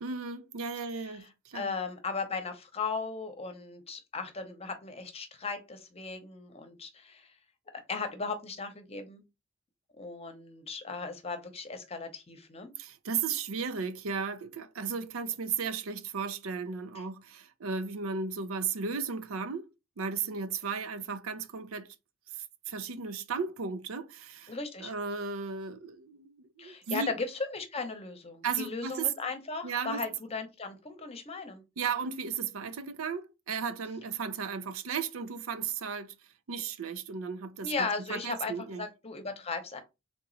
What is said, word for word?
Mhm. Ja, ja, ja, ja, klar. Ähm, aber bei 'ner Frau und ach, dann hatten wir echt Streit deswegen und, äh, er hat überhaupt nicht nachgegeben und, äh, es war wirklich eskalativ, ne? Das ist schwierig, ja. G also, ich kann's mir sehr schlecht vorstellen dann auch, äh, wie man so was lösen kann, weil das sind ja zwei einfach ganz komplett v verschiedene Standpunkte. Richtig. Äh, Ja, da wie gibt's für mich keine Lösung. Die also, was Lösung ist ist einfach: ja, was Behalt ist du deinen Standpunkt und ich meinen. ja, und wie ist es weitergegangen? Er hat dann er fand's halt einfach schlecht und du fandst's halt nicht schlecht und dann habt ihr's Ja, halt so also, ich habe einfach vergessen, ja. gesagt: „Du übertreibst